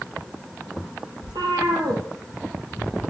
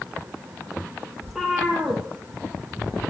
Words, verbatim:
(no speech)